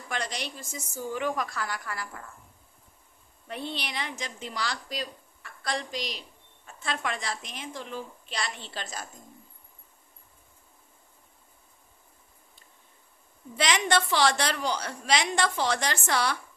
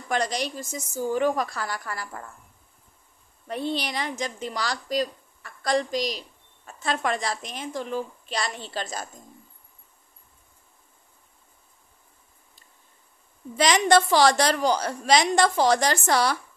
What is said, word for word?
पड़ गई कि उसे शोरों का खाना खाना पड़ा। वही है ना, जब दिमाग पे अक्ल पे पत्थर पड़ जाते हैं तो लोग क्या नहीं कर जाते हैं। When the father when the father saw